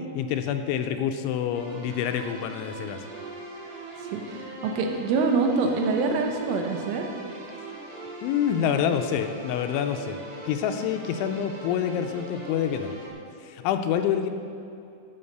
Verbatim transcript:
interesante el recurso literario que ocupan en ese caso. Sí. Aunque yo me pregunto, ¿en la vida real se podrá hacer? Mm, la verdad no sé, la verdad no sé. Quizás sí, quizás no, puede que resulte, puede que no. Aunque igual yo creo que